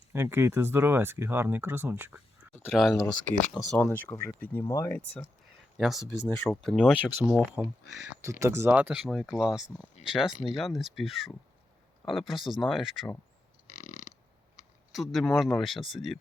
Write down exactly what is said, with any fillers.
Який ти здоровецький, гарний красунчик. Тут реально розкішно, сонечко вже піднімається. Я собі знайшов пеньочок з мохом. Тут так затишно і класно. Чесно, я не спішу. Але просто знаю, що тут де можна весь час сидіти.